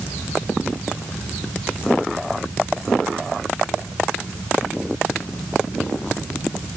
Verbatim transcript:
(no speech)